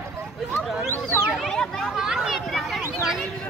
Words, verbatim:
है।